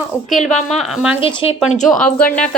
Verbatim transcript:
ઉકેલવામાં માંગે છે, પણ જો અવગણના